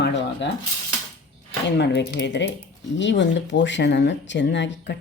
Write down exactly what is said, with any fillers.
ಮಾಡುವಾಗ ಏನು ಮಾಡಬೇಕು ಹೇಳಿದರೆ ಈ ಒಂದು ಪೋರ್ಷನನ್ನು ಚೆನ್ನಾಗಿ ಕಟ್